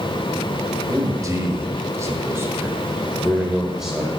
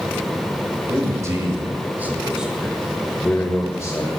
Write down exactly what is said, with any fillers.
D, something. We're going to go beside